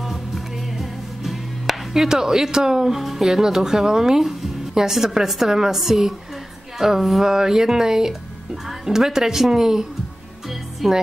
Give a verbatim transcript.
Je to, je to jednoduché veľmi. Ja si to predstavím asi v jednej, dve tretiny